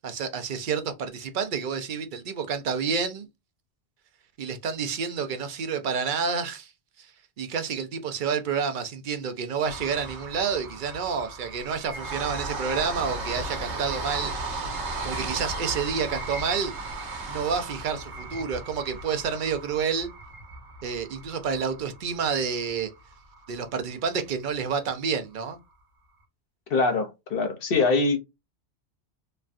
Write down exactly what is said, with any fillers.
hacia, hacia ciertos participantes que vos decís, viste, el tipo canta bien y le están diciendo que no sirve para nada y casi que el tipo se va del programa sintiendo que no va a llegar a ningún lado y quizá no, o sea, que no haya funcionado en ese programa o que haya cantado mal, porque quizás ese día cantó mal, no va a fijar su futuro. Es como que puede ser medio cruel, eh, incluso para la autoestima de, de los participantes que no les va tan bien, ¿no? Claro, claro. Sí, ahí